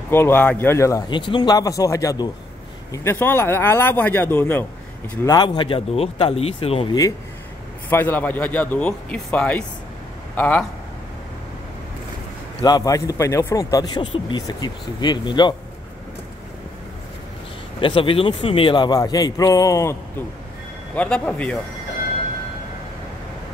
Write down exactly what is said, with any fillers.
Coloag, olha lá. A gente não lava só o radiador. A gente não é só uma, a lava o radiador, não. A gente lava o radiador, tá ali, vocês vão ver. Faz a lavagem do radiador e faz a lavagem do painel frontal. Deixa eu subir isso aqui pra vocês verem melhor. Dessa vez eu não filmei a lavagem. Aí, pronto. Agora dá pra ver, ó.